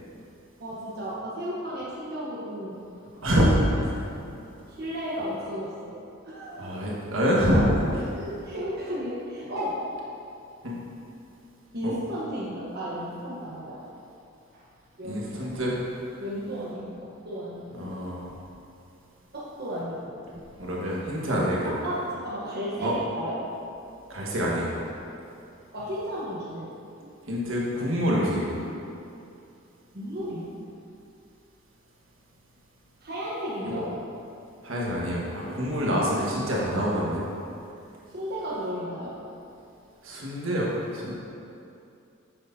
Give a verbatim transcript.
어 진짜 아까 새우깡의 충격으로 신뢰가 없어졌어. 아, 에? 새우깡이 어? 응? 어? 인스턴트인가? 아 인스턴트 아니다. 면 인스턴트? 면도 아니고 밥도 아니고 어, 떡도 아니고. 그러면 힌트 하나 어? 드릴까요? 아 잠깐만 어? 갈색인가요? 갈색 아니에요. 아 힌트 한 번 주세요. 힌트 국물 음식이에요. 국물이요? 응? 하얀색인가요? 하얀색 아니에요. 국물 나왔으면 진짜 다 나오는데. 순대가 들어있나요? 순대요? 순...